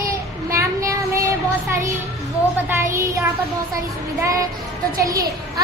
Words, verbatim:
Ma'am ने हमें बहुत सारी वो बताई, यहाँ पर बहुत सारी सुविधा है। तो चलिए